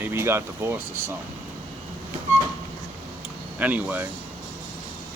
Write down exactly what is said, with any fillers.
Maybe he got divorced or something. Anyway,